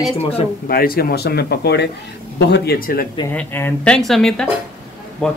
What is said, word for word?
बारिश के मौसम बारिश के मौसम में पकोड़े बहुत ही अच्छे लगते हैं। And thanks Amita.